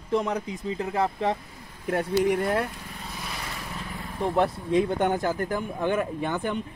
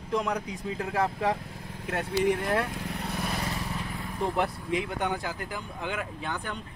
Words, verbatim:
तो हमारा तीस मीटर का आपका क्रैश बैरियर है। तो बस यही बताना चाहते थे हम। अगर यहाँ से हम